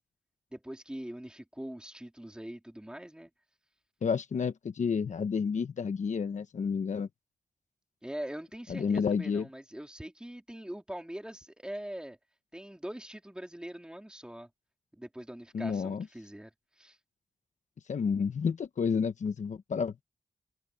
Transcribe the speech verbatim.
Depois que unificou os títulos aí e tudo mais, né? Eu acho que na época de Ademir da Guia, né? Se eu não me engano. É, eu não tenho Ademir certeza da também não, Guia. mas eu sei que tem o Palmeiras é, tem dois títulos brasileiros num ano só, depois da unificação que Nossa, fizeram. isso é muita coisa, né? Se você for parar.